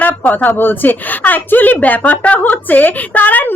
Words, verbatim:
কথা বলছে। অ্যাকচুয়ালি ব্যাপারটা হচ্ছে তারা